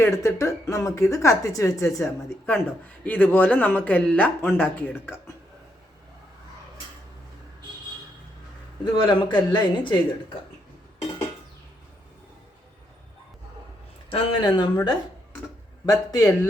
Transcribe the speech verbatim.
എടുത്തിട്ട് നമുക്കിത് കത്തിച്ച് വെച്ചാൽ മതി. കണ്ടോ, ഇതുപോലെ നമുക്കെല്ലാം ഉണ്ടാക്കിയെടുക്കാം. ഇതുപോലെ നമുക്കെല്ലാം ഇനി ചെയ്തെടുക്കാം. അങ്ങനെ നമ്മുടെ ബത്തിയെല്ലാം